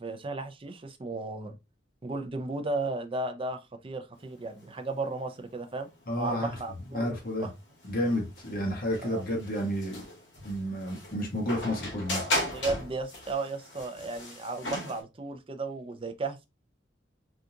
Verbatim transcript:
في سهل حشيش اسمه جولدن بودا. ده ده خطير خطير يعني، حاجة بره مصر كده فاهم، اه على البحر عارفه على طول. عارفه ده، جامد يعني، حاجة كده اه بجد يعني، م- مش موجودة في مصر كلها. بجد يا اسطى، اه يا اسطى يعني على البحر على طول كده، وزي كهف